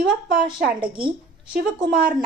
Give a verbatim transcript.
Shivappa ಶಾಂಡಗಿ, Shivakumar